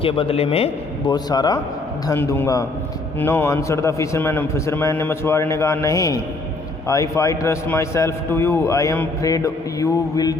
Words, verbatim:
के बदले में बहुत सारा धन दूंगा। No answer the fisherman, fisherman ने मछुआरे ने कहा नहीं, आई phi trust my self to you, I am afraid you will